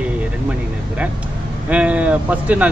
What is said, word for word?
Run பண்ணின்னு இருக்கிறேன். First நான்